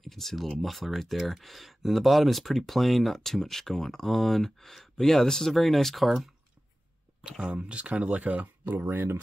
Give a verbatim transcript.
You can see the little muffler right there. And then the bottom is pretty plain, not too much going on. But yeah, this is a very nice car. Um, just kind of like a little random